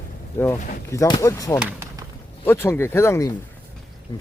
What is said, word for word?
요 기장 어촌 어촌계 계장님